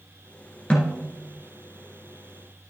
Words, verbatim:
(no speech)